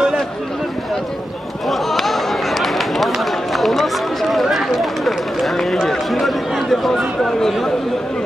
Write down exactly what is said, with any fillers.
Böyle sürülür mü? O nasıl bir şey? Yani iyi gel. Şuna bir defa bir daha veriyor.